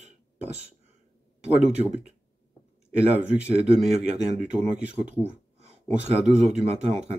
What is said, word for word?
passe pour aller au tir au but. Et là, vu que c'est les deux meilleurs gardiens du tournoi qui se retrouvent, on serait à deux heures du matin en train